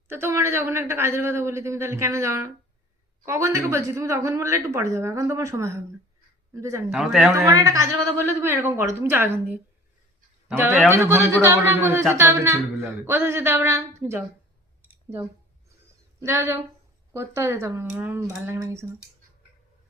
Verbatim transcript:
তো তোমার যখন একটা কাজের কথা বলি তুমি তাহলে কেন যাও না? কখন থেকে বলছি, তুমি তখন বললে একটু পরে যাবে, এখন তোমার সময় হবে না। আমি তো জানি তোমার একটা কাজের কথা বললে তুমি এরকম করো, তুমি যাও এখান থেকে, কোথাও যেতে হবে না, কোথাও যেতে হবে না, কোথাও যেতে হবে না, তুমি যাও যাও যাও যাও, কোথাও যেতে হবে না, আমার ভালো লাগে না কিছু না।